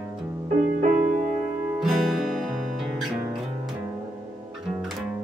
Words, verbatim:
(no speech)